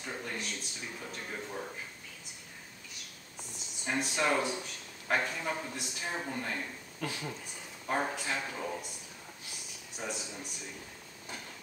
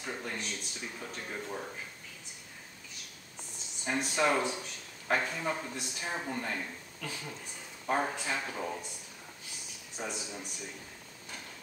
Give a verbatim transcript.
desperately needs to be put to good work. And so I came up with this terrible name, Art Capital Residency.